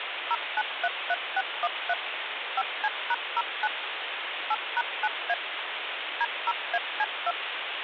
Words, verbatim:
(no speech)